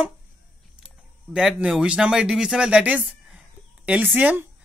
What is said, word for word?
that which number is divisible, that is L C M.